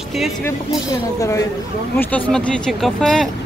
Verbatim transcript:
Я себе покушаю на здоровье. Потому что, смотрите, кафе